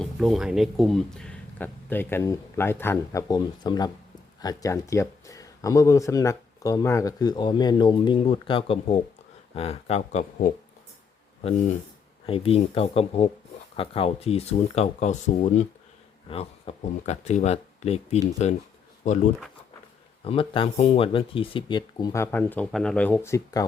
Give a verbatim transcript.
ลงให้ในกลุ่มก็ได้กันหลายท่านครับผมสำหรับอาจารย์เจี๊ยบเอาเมื่อเบิ่งสำนักก็มากก็คืออแม่นมวิ่งรูดเก้ากับหกอ่าเก้ากับหกเพิ่นให้วิ่งเก้ากับหกขาเข่าที่ศูนย์เก้าเก้าศูนย์เอาครับผมกัดถือว่าเลขปิ่นเพิ่นบ่หลุดเอามาตามของงวดวันที่สิบเอ็ดกุมภาพันธ์สองพันห้าร้อยหกสิบเก้า